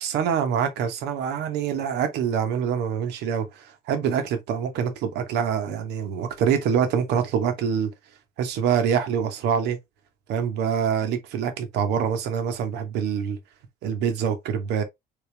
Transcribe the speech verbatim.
بس أنا معاك، بس أنا يعني الأكل اللي أعمله ده ما بعملش ليه أوي. أحب الأكل بتاع، ممكن أطلب أكل يعني أكترية الوقت ممكن أطلب أكل أحسه بقى أريح لي وأسرع لي. فاهم بقى ليك في الأكل بتاع بره مثلا؟ أنا مثلا بحب ال- البيتزا والكريبات.